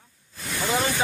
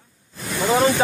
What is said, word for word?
Magkaroon